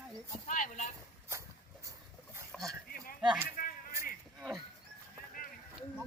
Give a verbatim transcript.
ใช่หมดแล้ว